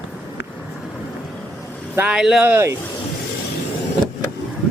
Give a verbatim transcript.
ได้เลย